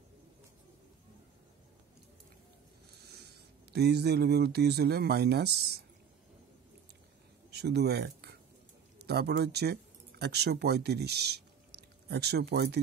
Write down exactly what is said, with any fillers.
তেইশ দিয়ে লবে তিরিশ হলে মাইনাস শুধু এক, তারপর হচ্ছে একশো পঁয়ত্রিশ একশো পঁয়ত্রিশ